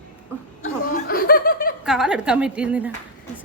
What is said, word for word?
കാലെടുക്കാൻ പറ്റിയിരുന്നില്ല.